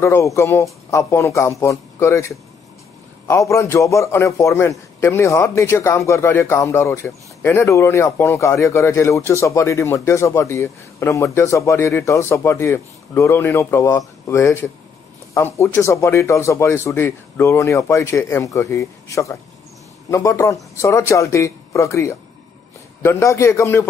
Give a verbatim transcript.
હુકમો આપવાનું કામ પણ કરે છે। આ ઉપરાંત જોબર અને ફોરમેન તેમની હાથ નીચે કામ કરતા જે કામદારો છે એને દોરવણી આપવાનું કાર્ય કરે છે। એટલે ઉચ્ચ સપાટીથી મધ્ય સપાટીએ અને મધ્ય સપાટીથી તળ સપાટીએ દોરવણીનો પ્રવાહ વહે છે। આમ ઉચ્ચ સપાટી તળ સપાટી સુધી દોરવણી અપાય છે એમ કહી શકાય। નંબર ત્રણ, સરળ ચાલતી પ્રક્રિયા। દંડાકીય એકમની